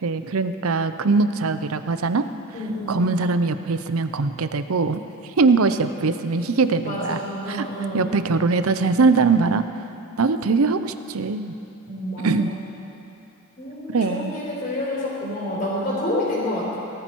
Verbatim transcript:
네. 그러니까 금묵자흑이라고 하잖아? 검은 사람이 옆에 있으면 검게 되고 흰 것이 옆에 있으면 희게 되는 거야. 옆에 결혼해서 잘 사는 사람 봐라. 나도 되게 하고 싶지. 그래.